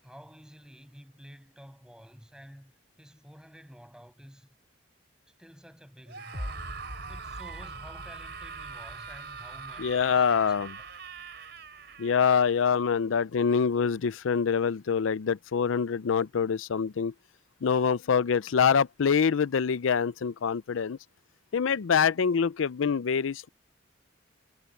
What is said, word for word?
how easily he played tough balls, and his four hundred not out is still such a big record. It shows how talented he was and how much he enjoyed Yeah, soccer. yeah, yeah, man. That inning was different level though. Like that four hundred not out is something no one forgets. Lara played with elegance and confidence. He made batting look have been very